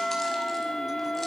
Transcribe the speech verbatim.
(no speech)